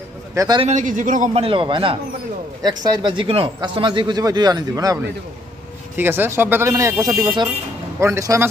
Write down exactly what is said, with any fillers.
battery মানে কি যিকোনো কোম্পানী ল'ব পাৰে না এক্সাইড বা যিকোনো কাষ্টমাৰ যি খুজিব এইটো আনি দিব না আপুনি ঠিক আছে সব বেটাৰী মানে এক বছৰ দুই বছৰ ওয়ারেন্টি ছয় মাস